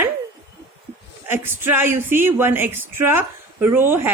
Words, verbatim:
extra, you see one extra row has